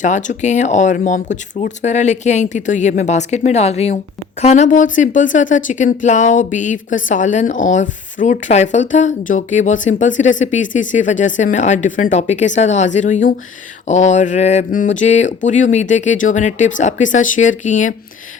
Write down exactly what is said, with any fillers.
जा चुके हैं और मॉम कुछ फ्रूट्स वगैरह लेके आई थी तो ये मैं बास्केट में डाल रही हूँ। खाना बहुत सिंपल सा था, चिकन पुलाव, बीफ का सालन और फ्रूट ट्राइफल था, जो कि बहुत सिंपल सी रेसिपीज़ थी। इसी वजह से मैं आज डिफरेंट टॉपिक के साथ हाजिर हुई हूँ और मुझे पूरी उम्मीद है कि जो मैंने टिप्स आपके साथ शेयर की हैं